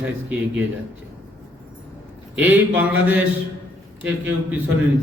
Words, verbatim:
এগিয়ে যাচ্ছে। এই বাংলাদেশকে কেউ পিছনে